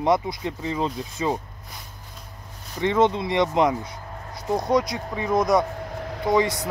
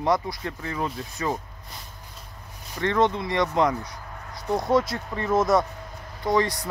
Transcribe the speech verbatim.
матушке природе. Все. Природу не обманешь. Что хочет природа, то и с нами.